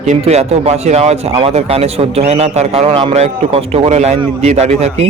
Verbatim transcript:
কিন্তু এত বাঁশির আওয়াজ আমাদের কানে সহ্য হয় না, তার কারণ আমরা একটু কষ্ট করে লাইন দিয়ে দাঁড়িয়ে থাকি।